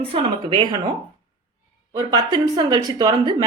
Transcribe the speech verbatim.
நிமிஷம் நமக்கு வேகணும். ஒரு பத்து நிமிஷம் கழிச்சு திறந்து